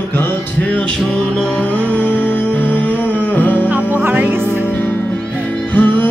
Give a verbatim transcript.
কাছে আসো না। আপু হারাই গেছে।